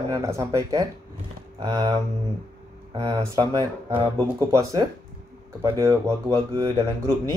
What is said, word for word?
nak sampaikan um, uh, selamat uh, berbuka puasa kepada warga-warga dalam grup ni.